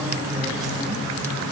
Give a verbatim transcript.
(no speech)